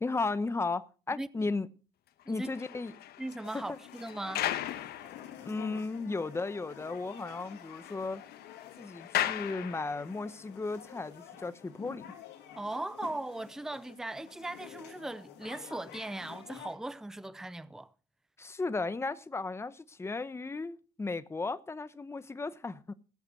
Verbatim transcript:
你好，你好，哎，你你你最你最近近什么好吃的吗？嗯，有的有的，我好像比如说自己去买墨西哥菜，就是叫 Chipotle。哦，我知道这家，哎，这家店是不是个连锁店呀？我在好多城市都看见过。是的，应该是吧？好像是起源于美国，但它是个墨西哥菜。